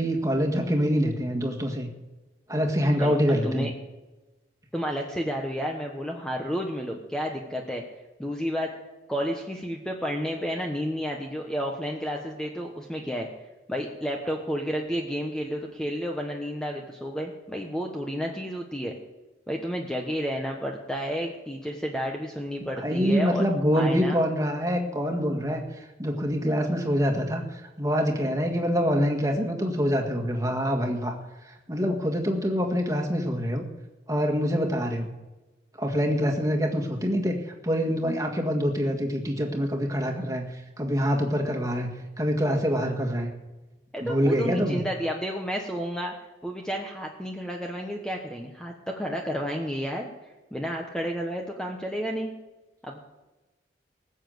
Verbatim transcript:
College जाके mail ही लेते हैं दोस्तों से, अलग से हैंग नहीं आउट ही कर अब लेते हैं। तुम्हें, तुम अलग से जा रहे हो यार, मैं बोला हर रोज मिलो, क्या दिक्कत है। दूसरी बात, कॉलेज की सीट पे पढ़ने पे है ना नींद नहीं आती, जो या ऑफलाइन क्लासेस लेते हो उसमें क्या है भाई, लैपटॉप खोल के रख दिए, गेम खेल रहे हो तो खेल रहे हो, वरना नींद आ गई तो सो गए। भाई वो थोड़ी ना चीज होती है। भाई तुम्हें जगे रहना पड़ता है, टीचर से डांट भी सुननी पड़ती भाई है, और मतलब बोल आए भी ना। कौन रहा है, कौन बोल रहा है? जो खुद ही क्लास में सो जाता था, वो आज कह रहा है कि मतलब ऑनलाइन क्लासेस में तुम सो जाते होगे। वाह भाई वाह। मतलब खुद तुम तुम अपने क्लास में सो रहे हो और मुझे बता रहे हो ऑफलाइन क्लासेस में क्या तुम सोते नहीं थे? पूरे दिन तुम्हारी आंखें बंद होती रहती थी, टीचर तुम्हें कभी खड़ा कर रहा है, कभी हाथ ऊपर करवा रहा है, कभी क्लास से बाहर कर रहा है। ये तो भूल खुद गए क्या उन्हीं तुम? चिंता थी। अब देखो मैं सोऊंगा, वो बेचारे हाथ नहीं खड़ा करवाएंगे तो क्या करेंगे, हाथ तो खड़ा करवाएंगे यार। बिना हाथ खड़े करवाए तो काम चलेगा नहीं। अब